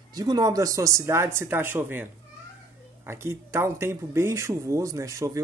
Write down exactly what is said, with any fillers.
Diga o nome da sua cidade se está chovendo. Aqui está um tempo bem chuvoso, né? Choveu